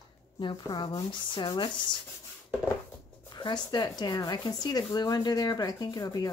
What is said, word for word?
no problem. So let's press that down. I can see the glue under there, but I think it'll be